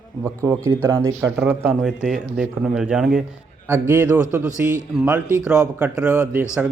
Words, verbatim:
ਵੱਖੋ ਵੱਖਰੀ ਤਰ੍ਹਾਂ ਦੇ ਕਟਰ ਤੁਹਾਨੂੰ ਇੱਥੇ ਦੇਖਣ ਨੂੰ ਮਿਲ ਜਾਣਗੇ। ਅੱਗੇ ਦੋਸਤੋ ਤੁਸੀਂ ਮਲਟੀ ਕ੍ਰੌਪ ਕਟਰ ਦੇਖ ਸਕਦੇ